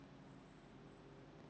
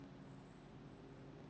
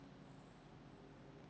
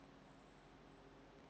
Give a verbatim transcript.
(no speech)